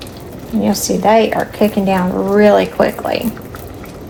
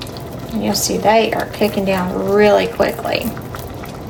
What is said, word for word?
And you'll see they are cooking down really quickly.